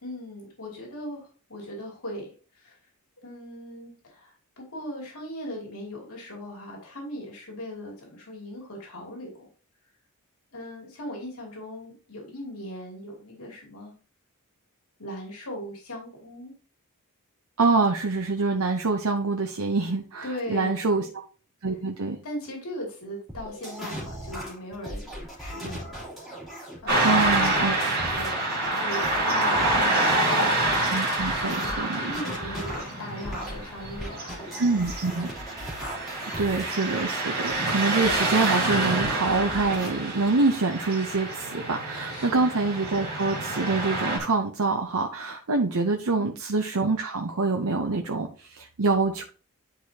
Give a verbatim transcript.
嗯，我觉得我觉得会。嗯，不过商业的里面有的时候哈，他们也是为了怎么说迎合潮流。嗯，像我印象中有一年有那个什么蓝瘦香菇，哦，是是是，就是难受香菇的谐音，蓝对，瘦香对对对。但其实这个词到现在哈，就已经没有人使用了。嗯，嗯。对，所以嗯嗯，对，是的没错。有没有大量的商业啊，嗯嗯。对，是的是的，可能这个时间还是能淘汰能逆选出一些词吧。那刚才一直在说词的这种创造哈，那你觉得这种词的使用场合有没有那种要求？